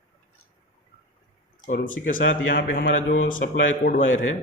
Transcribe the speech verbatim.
और उसी के साथ यहाँ पे हमारा जो सप्लाई कोड वायर है